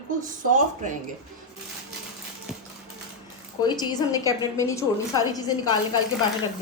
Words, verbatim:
बिल्कुल सॉफ्ट रहेंगे। कोई चीज़ हमने कैबिनेट में नहीं छोड़नी, सारी चीज़ें निकाल निकाल के बाहर रख दें।